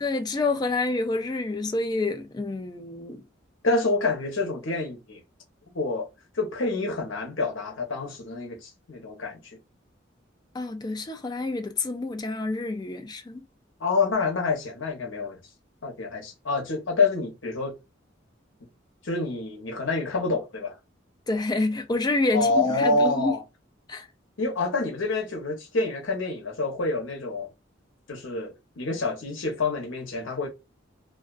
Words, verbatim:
对，只有荷兰语和日语，所以嗯，但是我感觉这种电影，如果就配音很难表达他当时的那个那种感觉。哦，对，是荷兰语的字幕加上日语原声。哦，那还那还行，那应该没有问题，那也还行啊。就啊，但是你比如说，就是你你河南语看不懂，对吧？对，我日语也听不太懂。哦，因为啊，那你们这边就比如电影院看电影的时候，会有那种就是一个小机器放在你面前，它会